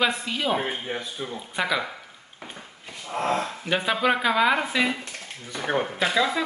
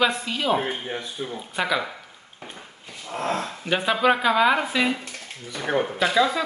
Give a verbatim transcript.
vacío. Sí, ya estuvo. Sácala. Ah. Ya está por acabarse. No se acabó. ¿Te acabas?